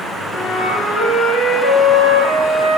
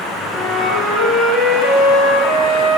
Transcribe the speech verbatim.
(no speech)